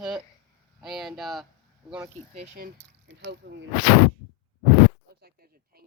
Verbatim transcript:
hook, and uh, we're gonna keep fishing, and hopefully we can fish. Looks like there's a tank.